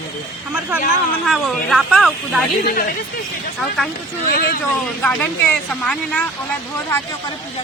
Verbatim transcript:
हमारे घर ना हम हाँ वो रापा और कुदारी और कहीं कुछ ये जो गार्डन के सामान है ना ओला धो धा के पूजा